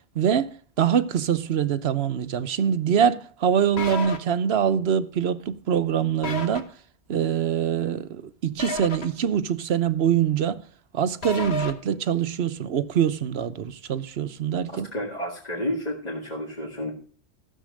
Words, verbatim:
ve daha kısa sürede tamamlayacağım. Şimdi diğer hava yollarının kendi aldığı pilotluk programlarında iki sene, iki buçuk sene boyunca asgari ücretle çalışıyorsun, okuyorsun daha doğrusu çalışıyorsun derken. Asgari, asgari ücretle mi çalışıyorsun?